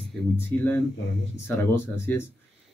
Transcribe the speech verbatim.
de Huitzilán y Zaragoza, así es.